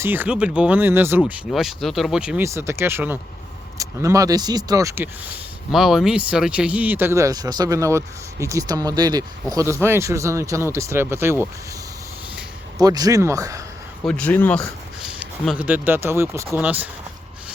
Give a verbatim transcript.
їх люблять, бо вони незручні. Бачите, тут робоче місце таке, що ну, нема де сісти трошки, мало місця, рычаги і так далі. Особливо от якісь там моделі уходозменшуєш, за ним тягнутися треба, та його. По джинмах, по джинмах, дата випуску у нас